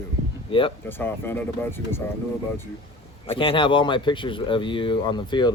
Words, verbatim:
Yep. That's how I found out about you. That's how I knew about you. I can't have all my pictures of you on the field